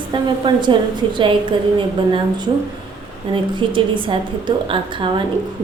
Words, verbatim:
તમે પણ જરૂરથી ટ્રાય કરીને બનાવજો અને ખીચડી સાથે તો આ ખાવાની